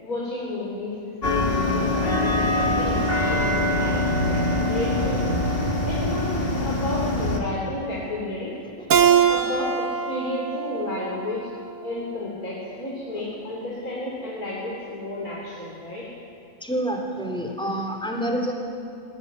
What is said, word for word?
watching movies, listening to music, or being still and grateful. It's not about memorizing vocabulary, it's about experiencing language in context, which makes understanding and writing more natural, right? True, actually. Uh, and there is